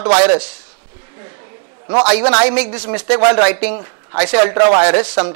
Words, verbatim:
virus. No, even I make this mistake while writing. I say ultra virus something.